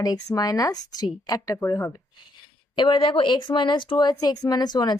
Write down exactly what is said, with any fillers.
আর x minus three একটা করে হবে। এবার দেখো এক্স মাইনাস টু আছে, এক্স মাইনাস ওয়ান আছে,